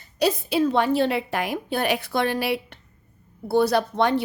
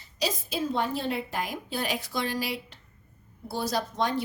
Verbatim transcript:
If in one unit time your x coordinate goes up one